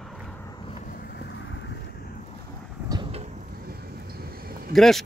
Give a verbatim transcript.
Greškom